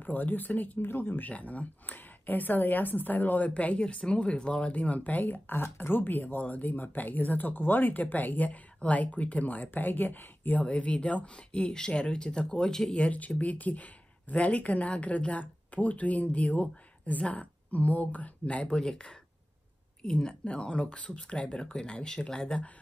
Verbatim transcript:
provodio sa nekim drugim ženama. E sada ja sam stavila ove pege jer sam uvijek volila da imam pege, a Ruby je volila da ima pege. Zato ako volite pege, lajkujte moje pege i ovaj video i šerujte također jer će biti velika nagrada put u Indiju za mog najboljeg i onog subscribera koji najviše gleda